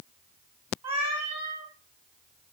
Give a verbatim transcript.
(no speech)